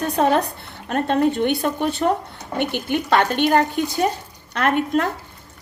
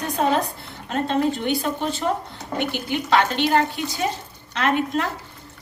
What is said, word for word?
સરસ અને તમે જોઈ શકો છો મેં કેટલી પાતળી રાખી છે આ રીતના